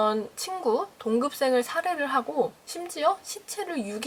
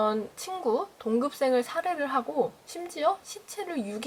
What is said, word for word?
친구, 동급생을 살해를 하고 심지어 시체를 유기